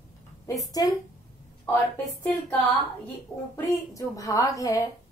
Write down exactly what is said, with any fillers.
pistol, और pistol का ये ऊपरी जो भाग है